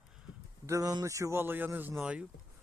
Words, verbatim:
Де вона ночувала, я не знаю.